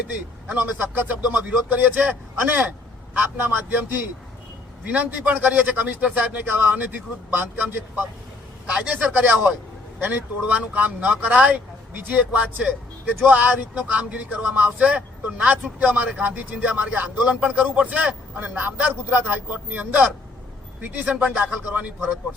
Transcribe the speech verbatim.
એનો અમે સખત શબ્દોમાં વિરોધ કરીએ છીએ અને આપના માધ્યમથી વિનંતી પણ કરીએ છીએ કમિશનર સાહેબને કે આવા અનધિકૃત બાંધકામ જે કાયદેસર કર્યા હોય એને તોડવાનું કામ ન કરાય. બીજી એક વાત છે કે જો આ રીતનો કામગીરી કરવામાં આવશે તો ના છૂટકે અમારે ગાંધી ચિંધ્યા માર્ગે આંદોલન પણ કરવું પડશે અને નામદાર ગુજરાત હાઈકોર્ટની અંદર પિટિશન પણ દાખલ કરવાની ફરજ પડશે.